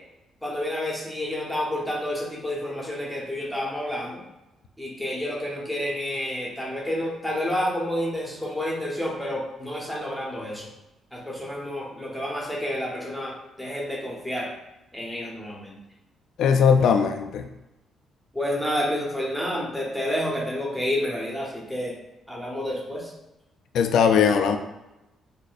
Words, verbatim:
cuando vienen a ver si ellos no están ocultando ese tipo de informaciones que tú y yo estábamos hablando, y que ellos lo que no quieren es, tal vez, que no, tal vez lo hagan con buena, con buena intención, pero no están logrando eso. Las personas no, lo que van a hacer es que las personas dejen de confiar en ellos nuevamente. Exactamente. Pues nada, Christopher, nada, te, te dejo que tengo que irme en realidad, así que hablamos después. Está bien, hola.